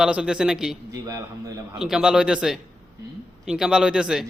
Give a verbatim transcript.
ভালো চলতেছে নাকি? জি ভাই আলহামদুলিল্লাহ ভালো। ইনকাম ভালো হইতেছে? ইনকাম ভালো হইতেছে?